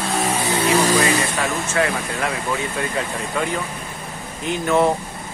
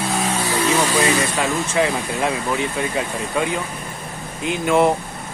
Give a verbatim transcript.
Seguimos pues en esta lucha de mantener la memoria histórica del territorio y no